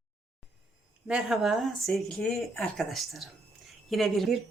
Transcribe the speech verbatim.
Merhaba sevgili arkadaşlarım. Yine bir, bir